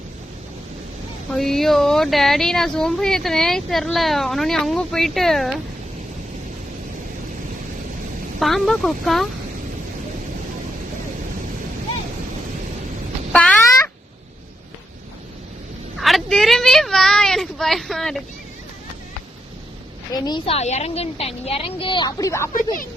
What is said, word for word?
ஐயோ டாடி, நான் சோம்பு ஏத்துனேன் தெரியல. ஆனா நீ அங்க போயிட்டு பாம்பா கொக்கா பா அட திரும்பி வா, எனக்கு பயமா இருக்கு. நீசா இறங்குன்ட்டேன், இறங்கு. அப்படி அப்படி